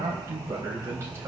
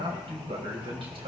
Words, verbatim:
not do better than to tell